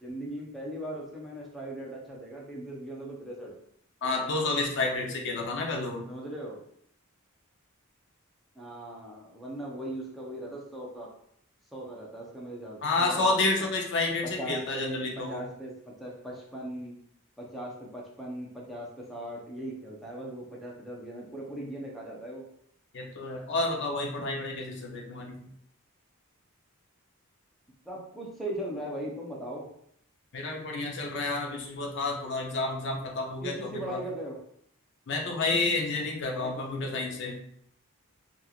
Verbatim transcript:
जिंदगी में पहली बार उससे मैंने स्ट्राइक रेट अच्छा देखा, तीन तीस गेंदों पर तिरसठ। हाँ दो सौ बीस स्ट्राइक रेट से खेला था ना कल वो, समझ रहे हो? हाँ वरना वही उसका वही रहता सौ का सौ का रहता है उसका मेरे ख्याल। हाँ सौ डेढ़ सौ के स्ट्राइक रेट से खेलता जनरली तो। पचास पे पचास पचपन, पचास पे पचपन, पचास पे साठ, यही खेलता है बस वो। पचास पचास गेंद पूरे पूरी गेंद खा जाता है वो। ये तो है। और बताओ भाई पढ़ाई वढ़ाई कैसी चल रही है तुम्हारी? सब कुछ सही चल रहा है भाई, तुम बताओ। मेरा भी बढ़िया चल रहा है यार। अभी सुबह था थोड़ा एग्जाम एग्जाम खत्म हो गया तो अभी पढ़ाई कर रहे हो? मैं तो भाई इंजीनियरिंग कर रहा हूँ कंप्यूटर साइंस से।